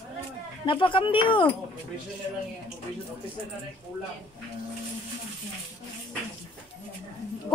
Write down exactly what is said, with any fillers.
Napakambyo. Provision na lang, provision officer na lang kulang.